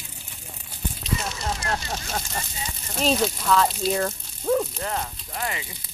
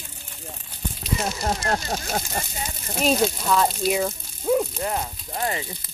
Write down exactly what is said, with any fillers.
He's just hot here. Whew, yeah, dang.